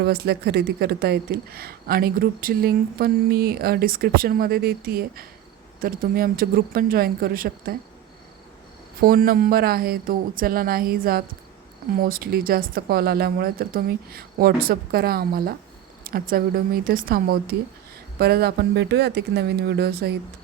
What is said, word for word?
बसल्या खरेदी करता येतील. आणि ग्रुपची लिंक पण मी डिस्क्रिप्शनमध्ये देते आहे, तर तुम्ही आमचे ग्रुप पण जॉईन करू शकताय. फोन नंबर आहे तो उचलला नाही जात मोस्टली जास्त कॉल आल्यामुळे, तर तुम्ही व्हॉट्सअप करा आम्हाला. आजचा व्हिडिओ मी इथेच थांबवते. परत आपण भेटूयात एक नवीन व्हिडिओसहित.